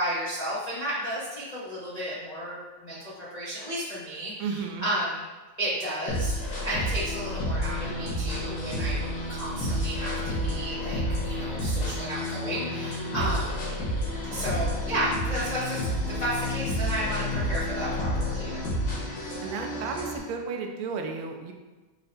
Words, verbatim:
by yourself, and that does take a little bit more mental preparation, at least for me. Mhm. Um, it does, and it takes a little more out of me too when I constantly have to be like, you know, socially outgoing. Um, so yeah, that's, that's just, if that's the case, then I want to prepare for that properly. And that that is a good way to do it. You you